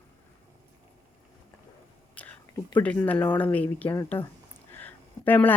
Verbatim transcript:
ഉപ്പിട്ടിട്ട് നല്ലോണം വേവിക്കണം കേട്ടോ. അപ്പോൾ നമ്മൾ